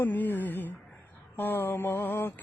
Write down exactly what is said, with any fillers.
আমাকে